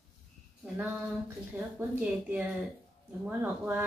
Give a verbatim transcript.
nó cứ thấy con chè thì những món lọ qua